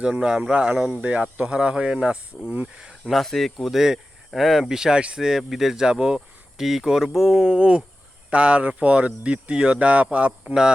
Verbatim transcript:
জন্য আমরা আনন্দে আত্মহারা হয়ে নাচ নাচে কুদে হ্যাঁ বিষা আসছে বিদেশ যাব কি করব। তারপর দ্বিতীয় ধাপ আপনার